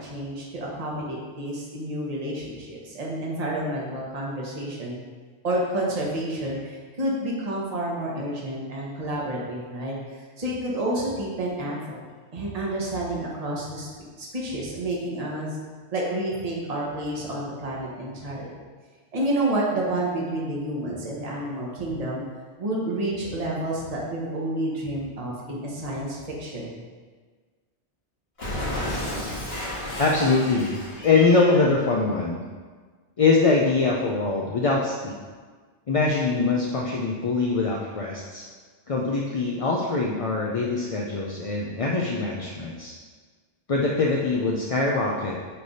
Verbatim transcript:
change to accommodate these new relationships, and environmental conversation or conservation could become far more urgent and collaborative, right? So it could also deepen empathy and understanding across the spe- species, making us like rethink our place on the planet entirely. And you know what? The bond between the humans and the animal kingdom would reach levels that we've only dreamed of in a science fiction. Absolutely. And you know, another fun one is the idea of a world without sleep. Imagine humans functioning fully without rests, completely altering our daily schedules and energy managements. Productivity would skyrocket,